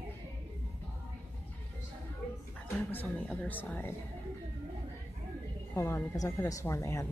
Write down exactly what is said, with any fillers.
I thought it was on the other side. Hold on, because I could have sworn they had